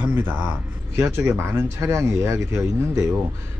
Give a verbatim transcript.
합니다. 기아 쪽에 많은 차량이 예약이 되어 있는데요,